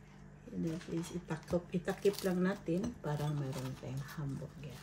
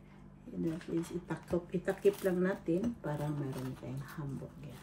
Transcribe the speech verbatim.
Yun, itakip, itakip lang natin para mayroon tayong hamburger.